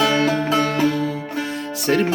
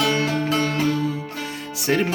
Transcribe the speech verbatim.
ser